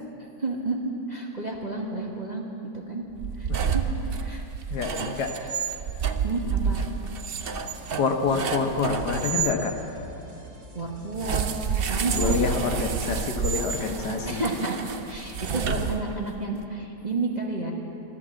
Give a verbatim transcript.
kuliah pulang kuliah pulang gitu kan. Enggak enggak hmm, apa kuar kuar kuar kuar apa dengar enggak kak? Kuar kuar kuliah organisasi kuliah organisasi itu buat anak-anak yang ini kali ya